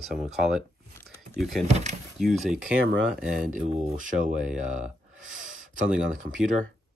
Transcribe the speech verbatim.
some would call it. You can use a camera and it will show a uh, something on the computer.